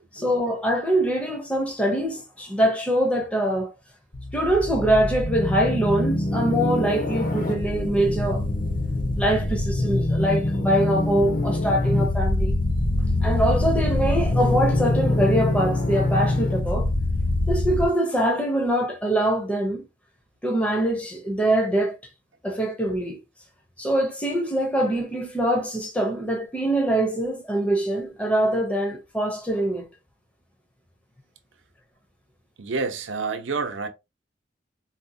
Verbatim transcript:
So I've been reading some studies that show that uh, students who graduate with high loans are more likely to delay major life decisions like buying a home or starting a family. And also, they may avoid certain career paths they are passionate about just because the salary will not allow them to manage their debt effectively. So, it seems like a deeply flawed system that penalizes ambition rather than fostering it. Yes, uh, you're right.